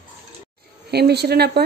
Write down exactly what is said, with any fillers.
हे मिश्रण आपण